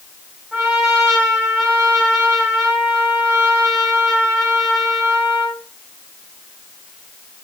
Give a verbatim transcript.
(no speech)